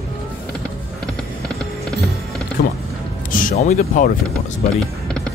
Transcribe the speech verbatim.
Come on. Show me the power of your voice, buddy.